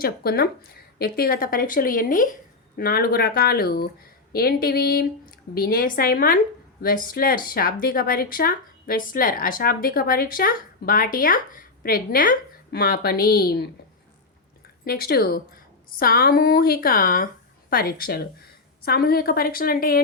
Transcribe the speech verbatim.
చెప్పుకుందాం. వ్యక్తిగత పరీక్షలు ఎన్ని? నాలుగు రకాలు. ఏంటివి? బినే సైమన్, వెస్లర్ శాబ్దిక పరీక్ష, వెస్లర్ అశాబ్దిక పరీక్ష, భాటియా ప్రజ్ఞా మాపని. నెక్స్ట్ సామూహిక పరీక్షలు. సామూహిక పరీక్షలు అంటే